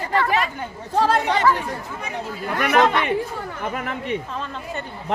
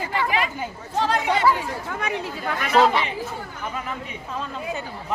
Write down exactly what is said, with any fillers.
আপনার নাম কি? আমার নাম সেলিম।